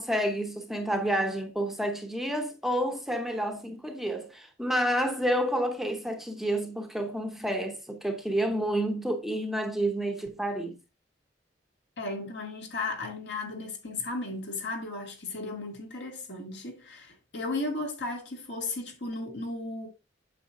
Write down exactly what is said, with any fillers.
consegue sustentar a viagem por sete dias ou se é melhor cinco dias. Mas eu coloquei sete dias porque eu confesso que eu queria muito ir na Disney de Paris. É, então a gente tá alinhado nesse pensamento, sabe? Eu acho que seria muito interessante. Eu ia gostar que fosse, tipo, no, no